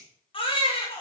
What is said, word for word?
(no speech)